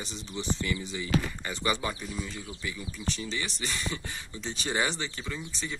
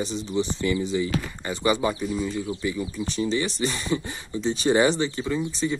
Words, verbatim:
Essas duas fêmeas aí, elas quase bateram em mim um dia que eu peguei um pintinho desse. Eu tenho que tirar essa daqui pra eu conseguir